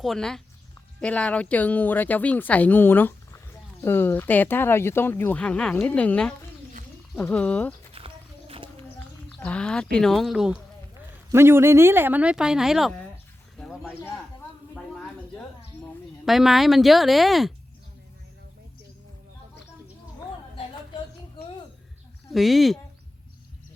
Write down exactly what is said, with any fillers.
คนนะเวลาเราเจองูเราจะวิ่งใส่งูเนาะเออแต่ถ้าเราอยู่ต้องอยู่ห่างๆนิดนึงนะเออปาดพี่น้องดูมันอยู่ในนี้แหละมันไม่ไปไหนหรอกแต่ว่าใบหญ้าใบไม้มันเยอะมองไม่เห็นใบไม้มันเยอะเลยแต่เราเจอกิ้งกือเฮ้ย